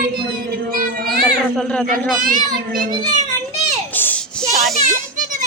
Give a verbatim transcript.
சொல்றா சொல்றா சொல்றா சாரி